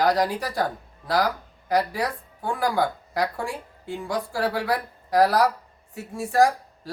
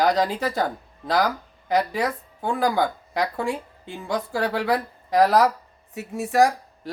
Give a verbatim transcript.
যা যা নিতে চান নাম, অ্যাড্রেস, ফোন নাম্বার এখনই ইনবক্স করে ফেলবেন। অ্যালাপ সিগনেচার